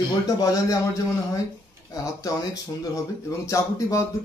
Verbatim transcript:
এই বলটা বাজালে আমার যে মনে হয় হাতটা অনেক সুন্দর হবে এবং চাপুটি বাদ